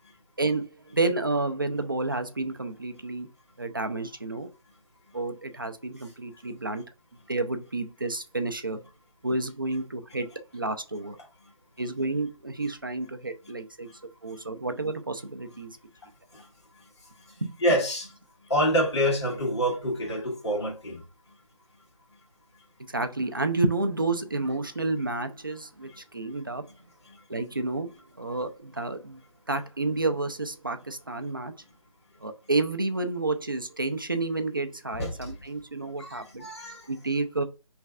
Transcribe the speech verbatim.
And then uh, when the ball has been completely uh, damaged, you know, or it has been completely blunt, there would be this finisher who is going to hit last over. He's going, he's trying to hit like six or four or whatever the possibilities which he can. Yes, all the players have to work together to form a team. Exactly. And you know, those emotional matches which came up, like, you know, uh, the, that India versus Pakistan match, uh, everyone watches, tension even gets high. Sometimes, you know what happened? We take a